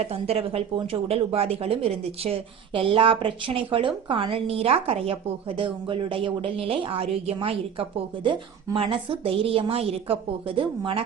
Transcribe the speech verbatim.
தொந்தரவுகள் போன்ற உடல் உபாதைகளும் இருந்துச்சு. எல்லா பிரச்சனைகளும் காணல் நீரா கரைய போகுது. உங்களுடைய உடல்நிலை ஆரோக்கியமா இருக்க போகுது. மனசு தைரியமா இருக்க போகுது. மன